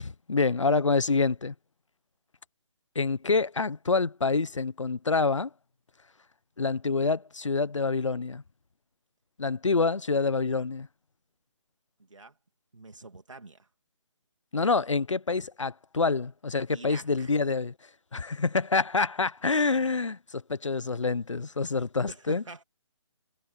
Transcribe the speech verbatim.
Bien, ahora con el siguiente. ¿En qué actual país se encontraba la antigüedad ciudad de Babilonia? La antigua ciudad de Babilonia. Ya, Mesopotamia. No, no, ¿en qué país actual? O sea, ¿qué Irak. País del día de hoy? Sospecho de esos lentes, acertaste.